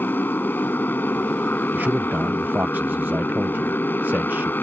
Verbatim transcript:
You should have gone with foxes, as I told you, said she.